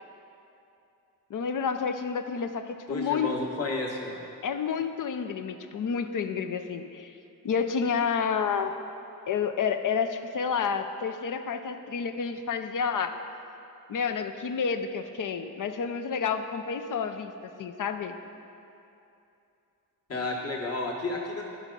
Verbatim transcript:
Não lembro o nome certinho da trilha, só que é, tipo, Os muito. Irmãos do Conheço. É muito íngreme, tipo, muito íngreme, assim. E eu tinha. Eu, era, era, tipo, sei lá, terceira, quarta trilha que a gente fazia lá. Meu, nego, que medo que eu fiquei. Mas foi muito legal, compensou a vista, assim, sabe? Ah, que legal. Aqui, aqui